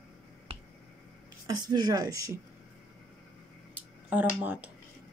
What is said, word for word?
освежающий аромат.